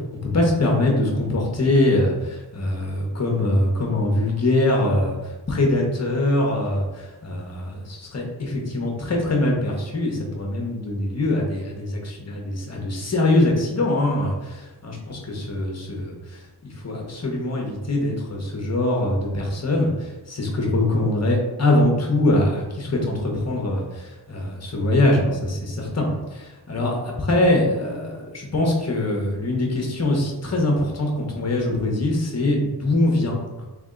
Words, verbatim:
On ne peut pas se permettre de se comporter euh, euh, comme, euh, comme un vulgaire euh, prédateur. Euh, euh, ce serait effectivement très très mal perçu et ça pourrait même donner lieu à des, à des, accidents, à des à de sérieux accidents. Hein. Je pense que ce, ce, il faut absolument éviter d'être ce genre de personne. C'est ce que je recommanderais avant tout à, à qui souhaite entreprendre euh, ce voyage, ça c'est certain. Alors après, euh, je pense que l'une des questions aussi très importantes quand on voyage au Brésil, c'est d'où on vient.